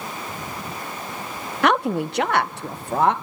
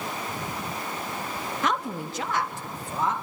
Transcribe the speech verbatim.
How can we jaw to a frog?